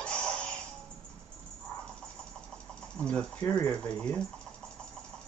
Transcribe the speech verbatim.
The Fury over here.